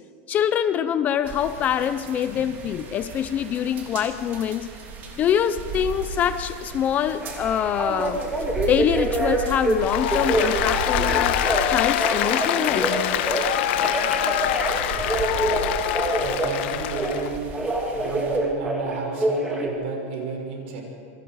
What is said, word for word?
Children remember how parents made them feel, especially during quiet moments. Do you think such small uh, daily rituals have long term impact on a child's emotional health? Children remember that they have some impact even in children.